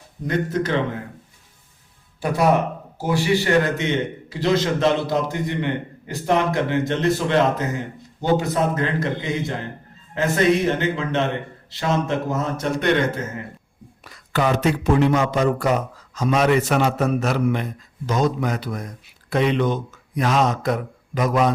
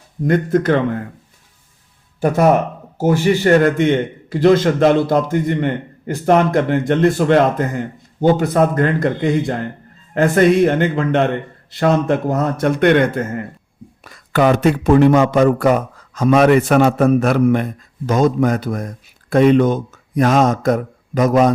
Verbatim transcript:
नित्य क्रम है तथा कोशिश रहती है कि जो श्रद्धालु ताप्ती जी में स्नान करने जल्दी सुबह आते हैं वो प्रसाद ग्रहण करके ही जाएं। ऐसे ही अनेक भंडारे शाम तक वहां चलते रहते हैं। कार्तिक पूर्णिमा पर्व का हमारे सनातन धर्म में बहुत महत्व है। कई लोग यहाँ आकर भगवान